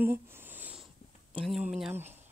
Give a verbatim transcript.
Они у меня